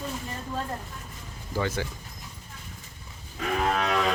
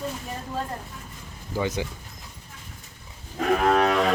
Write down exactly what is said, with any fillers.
धुवायचं आहे.